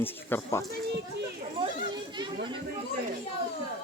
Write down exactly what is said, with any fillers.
Карпат.